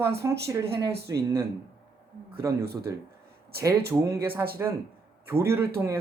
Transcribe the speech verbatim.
또한 성취를 해낼 수 있는 그런 요소들. 제일 좋은 게 사실은 교류를 통해서